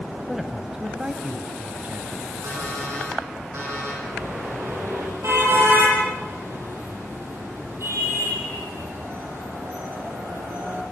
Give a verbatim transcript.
Butterflies would like you.